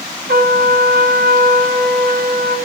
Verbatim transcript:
(no speech)